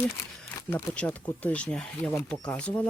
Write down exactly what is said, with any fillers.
На початку тижня я вам показувала